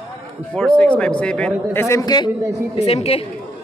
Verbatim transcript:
four six five seven. S M K? S M K?